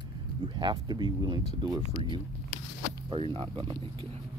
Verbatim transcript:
You have to be willing to do it for you, or you're not gonna make it.